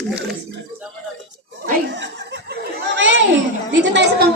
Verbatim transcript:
Ay! Okay! Dito tayo sa